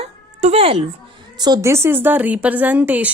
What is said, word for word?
twelve. So this is the representation